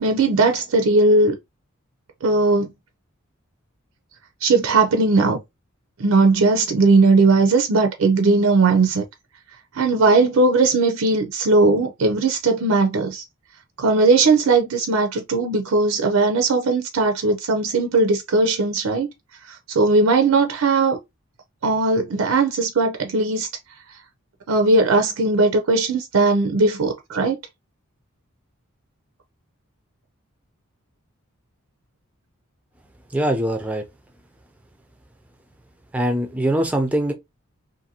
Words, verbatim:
Maybe that's the real uh, shift happening now. Not just greener devices, but a greener mindset. And while progress may feel slow, every step matters. Conversations like this matter too because awareness often starts with some simple discussions, right? So we might not have all the answers, but at least uh, we are asking better questions than before, right? Yeah, you are right. And you know something